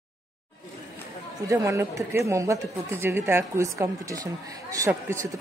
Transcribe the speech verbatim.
পূজা মণ্ডপ থেকে মোমবাতি প্রতিযোগিতা, কুইজ কম্পিটিশন সবকিছুতে